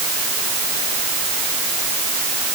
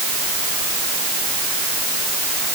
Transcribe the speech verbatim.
(no speech)